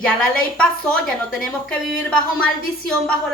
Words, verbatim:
Ya la ley pasó, ya no tenemos que vivir bajo maldición, bajo la